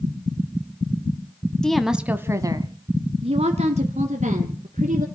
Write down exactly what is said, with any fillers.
Dia must go further. He walked on to Pont-Aven, a pretty looking